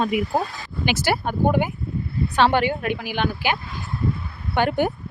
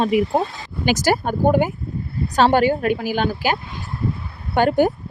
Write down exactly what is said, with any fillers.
மாதிரி இருக்கும். நெக்ஸ்ட்டு அது கூடவே சாம்பாரையும் ரெடி பண்ணிடலான்னு இருக்கேன். பருப்பு